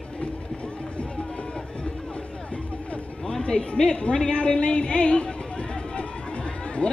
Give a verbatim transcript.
Monte Smith running out in lane eight.